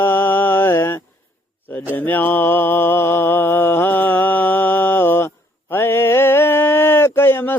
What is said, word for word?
सदम्या है कयम